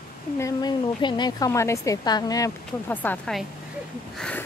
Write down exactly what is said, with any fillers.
แม่ไม่รู้เพียงให้เข้ามาในเสียตังค์แม่พูดภาษาไทย